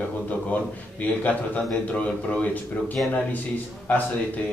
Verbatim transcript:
Junto con Miguel Castro están dentro del Provech, pero ¿qué análisis hace de este